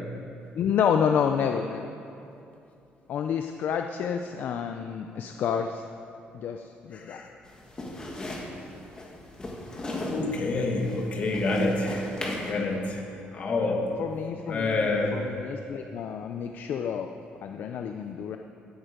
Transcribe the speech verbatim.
No, no, no, never. Only scratches and scars. Just, just that. Okay, okay, got it, got it. For Oh, me, for me, for me, uh, it's like a mixture of adrenaline, endurance.